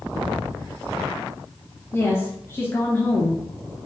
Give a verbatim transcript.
Yes, she's gone home.